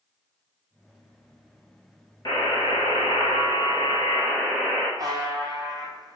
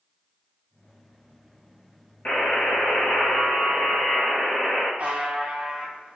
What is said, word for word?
(no speech)